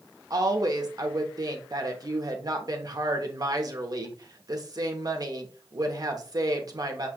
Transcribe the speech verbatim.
always, I would think that if you had not been hard and miserly, the same money would have saved my